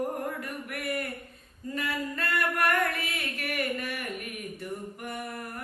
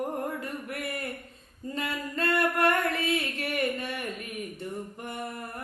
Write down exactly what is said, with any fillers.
ನನ್ನ ಬಳಿಗೆ ನಲಿದು ಬಾ.